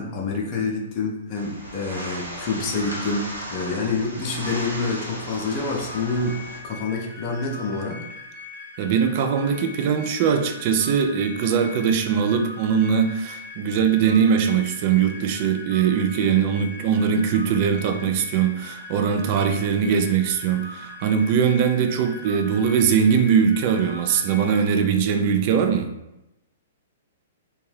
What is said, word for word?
Amerika'ya gittim, hem e, Kıbrıs'a gittim. E, yani yurt dışı deneyimleri çok fazlaca var. Senin kafandaki plan ne tam olarak? Ya benim kafamdaki plan şu açıkçası, e, kız arkadaşımı alıp onunla güzel bir deneyim yaşamak istiyorum. Yurt dışı e, ülkelerini, onun- onların kültürlerini tatmak istiyorum. Oranın tarihlerini gezmek istiyorum. Hani bu yönden de çok e, dolu ve zengin bir ülke arıyorum aslında. Bana önerebileceğin bir ülke var mı?